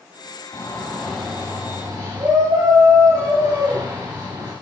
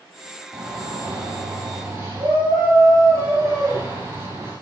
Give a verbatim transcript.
(no speech)